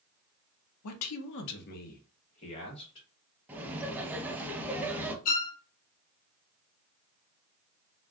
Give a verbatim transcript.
"What do you want of me?" he asked.